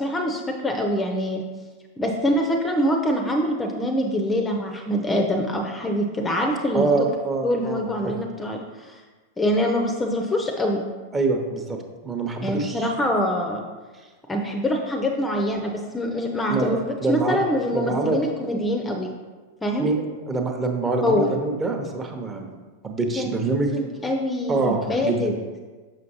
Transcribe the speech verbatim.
بصراحة مش فاكرة أوي يعني، بس أنا فاكرة إن هو كان عامل برنامج الليلة مع أحمد آدم أو حاجة كده، عارف اه الtalk show اه اللي هو اه بيبقوا عاملينها ايوه بتوع، يعني أنا ما باستظرفوش أوي. ايوه بالظبط، ما انا ما يعني بصراحة حبيتوش. أنا باحب لهم حاجات معيّنة، بس م مش ما لا اعتبروش لما مثلًا عمل من لما الممثلين عمل الكوميديين أوي، فاهم؟ مين لما لما لما عمل هو البرنامج ده، انا الصراحه ما حبيتش كان برنامج. رخم أوي، اه بادد. جدا.